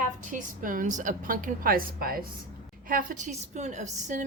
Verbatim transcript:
half teaspoons of pumpkin pie spice, half a teaspoon of cinnamon